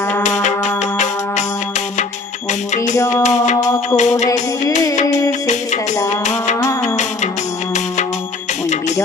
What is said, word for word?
उनकी को है दिल से सलाम।